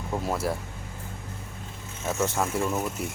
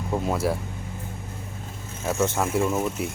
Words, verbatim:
খুব মজা, এত শান্তির অনুভূতি।